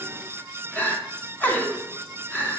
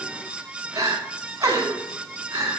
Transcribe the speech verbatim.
(no speech)